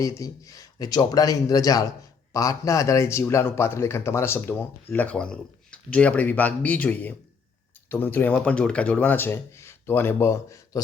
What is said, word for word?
હતી અને ચોપડાની ઇન્દ્રજાળ પાઠના આધારે જીવલાનું પાત્ર લેખન તમારા શબ્દોમાં લખવાનું હતું. જો આપણે વિભાગ બી જોઈએ તો મિત્રો એમાં પણ જોડકા જોડવાના છે. તો અને બ તો